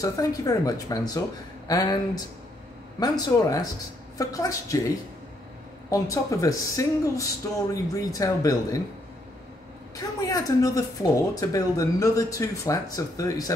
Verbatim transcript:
So thank you very much, Mansour. And Mansour asks, for Class G, on top of a single-storey retail building, can we add another floor to build another two flats of thirty-seven